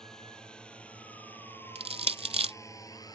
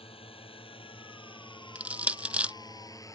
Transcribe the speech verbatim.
(no speech)